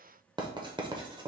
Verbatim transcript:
(no speech)